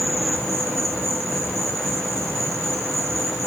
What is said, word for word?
(no speech)